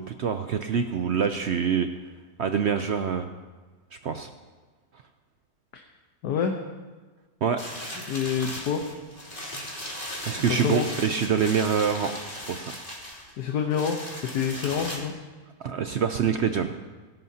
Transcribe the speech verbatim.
plutôt à Rocket League où là je suis un des meilleurs joueurs, euh, je pense. Ah ouais? Ouais. Et pourquoi? Parce que je suis bon et je suis dans les meilleurs euh, rangs pour ça. Et c'est quoi le meilleur rang? C'était quel rang? euh, Supersonic Legion.